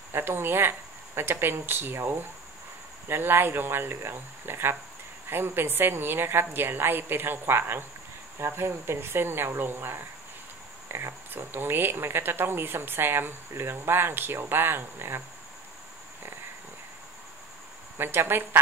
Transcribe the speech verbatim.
แล้วตรงเนี้ยมันจะเป็นเขียวแล้วไล่ลงมาเหลืองนะครับให้มันเป็นเส้นนี้นะครับอย่าไล่ไปทางขวางนะครับให้มันเป็นเส้นแนวลงมานะครับส่วนตรงนี้มันก็จะต้องมีแซมๆเหลืองบ้างเขียวบ้างนะครับมันจะไม่ตัด